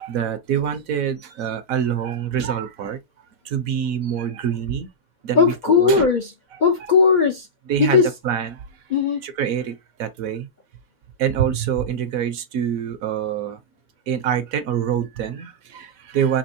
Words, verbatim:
that they wanted uh, along Rizal Park to be more greeny than Of before. course, of course, They had a because plan mhm, to create it that way. And also in regards to uh, in R ten or Road ten, they want